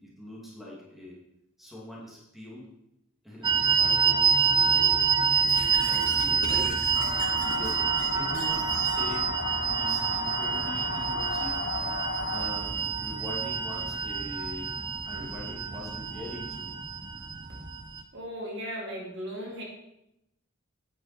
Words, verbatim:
It looks like uh, someone spilled the entire fantasy all onto the player because everyone say is incredibly immersive and rewarding once uh, and rewarding was getting to. Oh yeah, like Gloomhaven